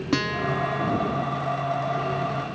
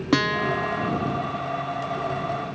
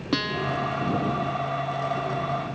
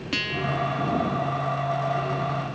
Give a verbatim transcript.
(no speech)